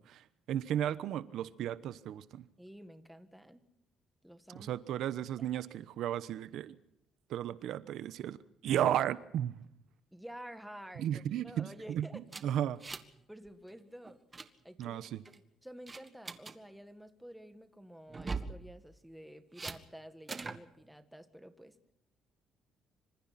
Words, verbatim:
En general, como los piratas te gustan. Y me encantan. Los O amo. sea, tú eras de esas niñas que jugabas así de que tú eras la pirata y decías, ¡Yar! Yarhart. No, oye, Ajá. por supuesto. Hay que... Ah, sí. O sea, me encanta. O sea, y además podría irme como a historias así de piratas, leyendas de piratas, pero pues